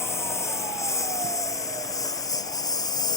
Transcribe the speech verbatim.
(no speech)